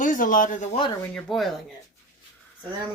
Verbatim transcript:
lose a lot of the water when you're boiling it. So then I'm